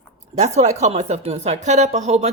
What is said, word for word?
That's what I call myself doing. So I cut up a whole bunch